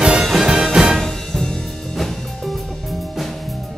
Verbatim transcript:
(no speech)